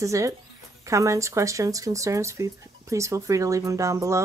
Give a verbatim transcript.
This is it. Comments, questions, concerns, please feel free to leave them down below.